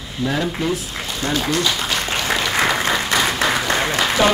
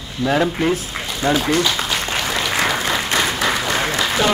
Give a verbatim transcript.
Madam, please. Madam, please.